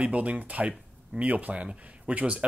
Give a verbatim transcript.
bodybuilding type meal plan, which was